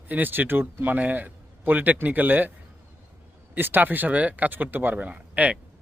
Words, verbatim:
Institute মানে পলিটেকনিক্যালে staff হিসাবে কাজ করতে পারবে না। এক